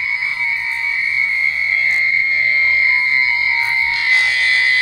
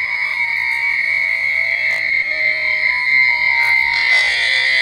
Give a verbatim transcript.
(no speech)